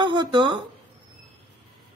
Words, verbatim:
হতো